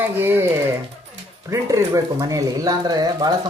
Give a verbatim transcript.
printer ಇರಬೇಕು ಮನೆಯಲ್ಲಿ, ಇಲ್ಲಾಂದ್ರೆ ಭಾಳ